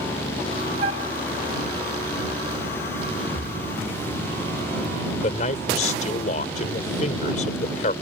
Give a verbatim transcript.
The knife was still locked in the fingers of the parrot.